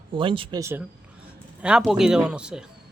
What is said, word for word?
વંશ ફેશન ત્યાં પોગી જવાનું છે.